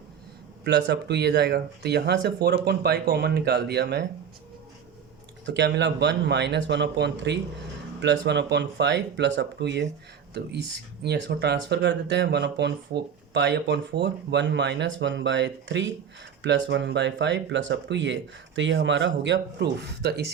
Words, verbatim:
Plus up to ये जाएगा, तो यहाँ से फोर अपॉन पाई कॉमन निकाल दिया मैं, तो क्या मिला one minus one upon three plus one upon five plus up to ये, तो इस ये इसको ट्रांसफ़र कर देते हैं, one upon four pi upon four one minus one by three plus one by five plus up to ये, तो ये हमारा हो गया प्रूफ। तो इस